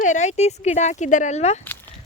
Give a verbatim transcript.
Varieties ಗಿಡ ಹಾಕಿದಾರಲ್ವಾ.